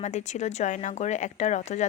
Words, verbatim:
আমাদের ছিল জয়নগরে একটা রথযাত্রা।